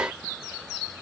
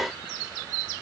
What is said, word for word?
(no speech)